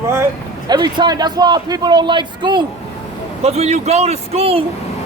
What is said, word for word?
Right. Every time, that's why people don't like school. Because when you go to school,